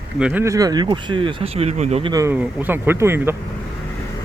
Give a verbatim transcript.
네, 현재 시간 일곱 시 사십일 분, 여기는 오산 걸동입니다.